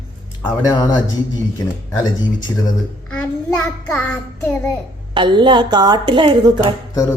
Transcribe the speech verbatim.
അവിടെയാണ് അജി ജീവിക്കണേ, അല്ല ജീവിച്ചിരുന്നത്. അല്ല കാട്ടിലായിരുന്നു. ഖത്തർ